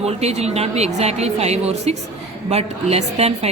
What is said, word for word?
Voltage will not be exactly five or six, but less than five.